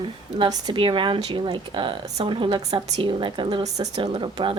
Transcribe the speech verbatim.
loves to be around you, like uh, someone who looks up to you, like a little sister, a little brother.